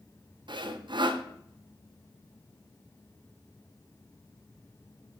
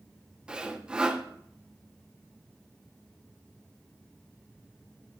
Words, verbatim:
(no speech)